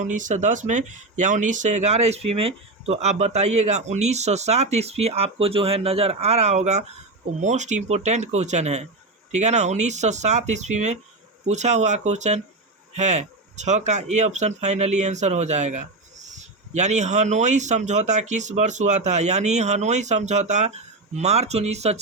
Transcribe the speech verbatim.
उन्नीस सौ दस में या उन्नीस सौ ग्यारह ईस्वी में, तो आप बताइएगा। उन्नीस सौ सात ईस्वी आपको जो है नज़र आ रहा होगा, वो मोस्ट इम्पोर्टेंट क्वेश्चन है, ठीक है ना। उन्नीस सौ सात ईस्वी में पूछा हुआ क्वेश्चन है, छः का ए ऑप्शन फाइनली आंसर हो जाएगा। यानी हनोई समझौता किस वर्ष हुआ था, यानी हनोई समझौता मार्च उन्नीस सौ